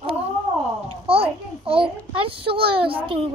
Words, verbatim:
Oh, oh, I saw a stingray.